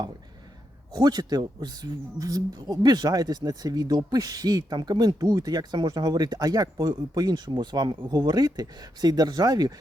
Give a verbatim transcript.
Хочете, обіжайтесь на це відео, пишіть, там, коментуйте, як це можна говорити. А як по-іншому з вами говорити в цій державі,